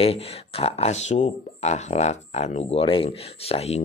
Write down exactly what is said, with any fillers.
eh kaasup akhlak anu goreng sahingga